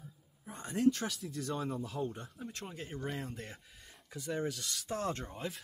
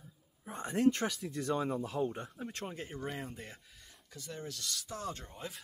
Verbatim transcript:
Right, an interesting design on the holder. Let me try and get you around here, because there is a star drive